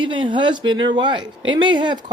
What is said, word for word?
even husband or wife. They may have